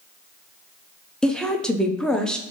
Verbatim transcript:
It had to be brushed